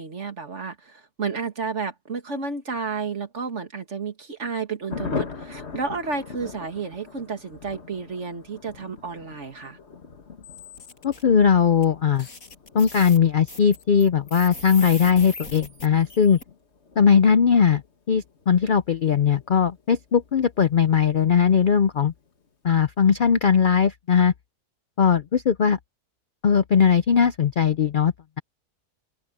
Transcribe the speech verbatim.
เนี่ยแบบว่าเหมือนอาจจะแบบไม่ค่อยมั่นใจแล้วก็เหมือนอาจจะมีขี้อายเป็น introvert แล้วอะไรคือสาเหตุให้คุณตัดสินใจไปเรียนที่จะทำออนไลน์ค่ะก็คือเราอ่าต้องการมีอาชีพที่แบบว่าสร้างรายได้ให้ตัวเองนะคะซึ่งสมัยนั้นเนี่ยที่ตอนที่เราไปเรียนเนี่ยก็เฟซบุ๊กเพิ่งจะเปิดใหม่ๆเลยนะคะในเรื่องของอ่าฟังก์ชันการไลฟ์นะคะก็รู้สึกว่าเออเป็นอะไรที่น่าสนใจดีเนาะตอนนั้น